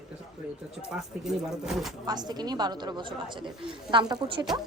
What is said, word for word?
এটা হচ্ছে পাঁচ থেকে নিয়ে বারো তেরো বছর পাঁচ থেকে নিয়ে বারো তেরো বছর বাচ্চাদের। দামটা পড়ছে এটা